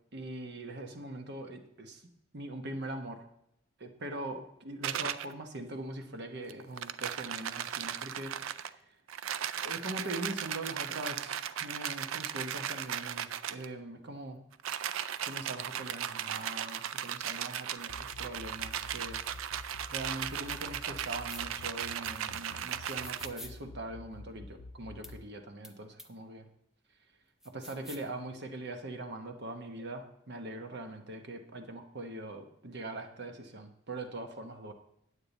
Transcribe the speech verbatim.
y desde ese momento eh, es mi, un primer amor. Eh, pero de todas formas siento como si fuera que es un toque menos así, ¿no? Porque es como te dije diciendo las otras eh, consultas también, eh, es como comenzamos a poner más, comenzamos a tener estos problemas que realmente como que me afectaban mucho y me, me, me hacían no poder disfrutar el momento que yo, como yo quería también. Entonces como que a pesar de que le amo y sé que le voy a seguir amando toda mi vida, me alegro realmente de que hayamos podido llegar a esta decisión, pero de todas formas duele.